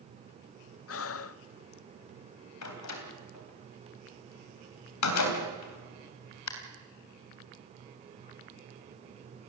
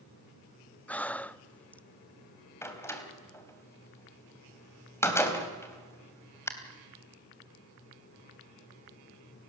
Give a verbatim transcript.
(no speech)